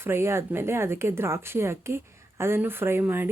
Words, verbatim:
fry ಆದಮೇಲೆ ಅದಕ್ಕೆ ದ್ರಾಕ್ಷಿ ಹಾಕಿ ಅದನ್ನು ಫ್ರೈ ಮಾಡಿ